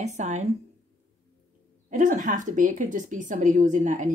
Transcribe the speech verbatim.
sign. It doesn't have to be. It could just be somebody who was in that